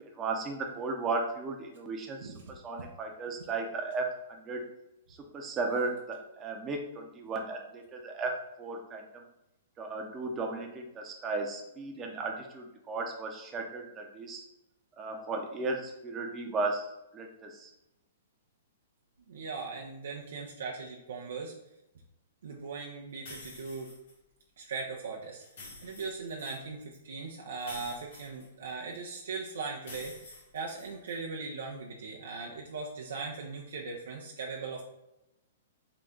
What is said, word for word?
advancing the Cold War fueled innovations. Supersonic fighters like the F one hundred Super Sabre, the uh, MiG twenty-one, and later the F four Phantom uh, two dominated the skies. Speed and altitude records were shattered. The race uh, for air superiority was relentless. Yeah, and then came strategic bombers, the Boeing B fifty-two Stratofortress. Introduced in the nineteen fifteens, uh, fifteen, uh, it is still flying today. It has incredibly longevity and it was designed for nuclear defense capable of